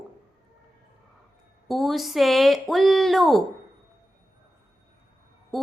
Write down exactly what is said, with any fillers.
उ से उल्लू,